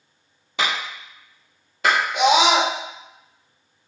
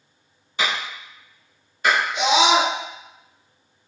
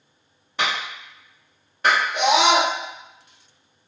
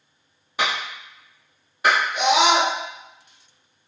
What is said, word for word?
Ah!